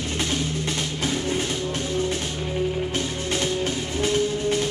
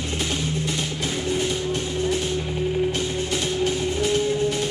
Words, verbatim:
(no speech)